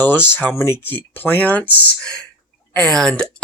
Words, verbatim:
knows how many keep plants, and